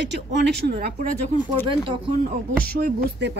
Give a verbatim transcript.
এটি অনেক সুন্দর, আপুরা যখন করবেন তখন অবশ্যই বুঝতে পারবেন।